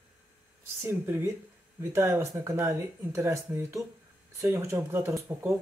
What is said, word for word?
Всім привіт! Вітаю вас на каналі Інтересний Ютуб. Сьогодні хочу вам показати розпаковку